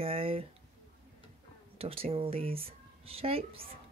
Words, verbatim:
Go dotting all these shapes.